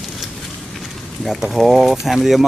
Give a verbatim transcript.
Got the whole family of